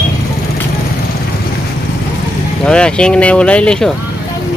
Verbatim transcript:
હવે આ સિંગ ને એવું લઈ લઈશું.